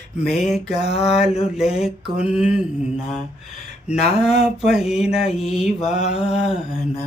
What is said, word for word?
మేఘాలు లేకున్నా నా పైన ఈ వాన